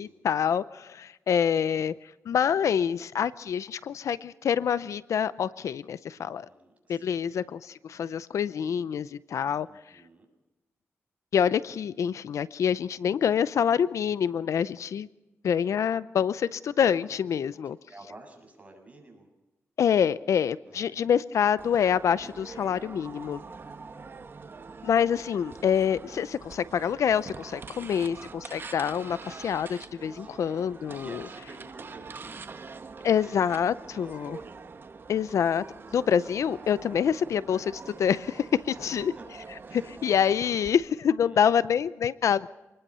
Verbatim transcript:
e tal. Eh, mas aqui a gente consegue ter uma vida ok, né, você fala: "Beleza, consigo fazer as coisinhas e tal". Uhum. E olha que, enfim, aqui a gente nem ganha salário mínimo, né, a gente ganha bolsa de estudante mesmo. É abaixo do salário mínimo? É, é, de de mestrado é abaixo do salário mínimo. Mas assim, eh, você você consegue pagar aluguel, você consegue comer, você consegue dar uma passeada de vez em Que é quando. super importante. Exato, exato. No Brasil, eu também recebia bolsa de estudante. E aí não dava nem nem nada.